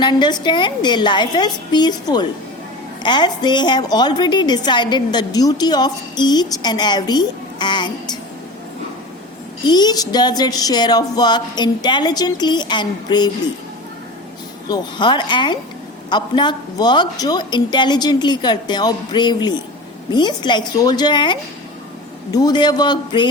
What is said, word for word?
understand their life as peaceful, as they have already decided the duty of each and every ant. Each does its share of work intelligently and bravely. So her ant अपना work जो intelligently करते हैं और bravely, means like soldier ant do their work bravely.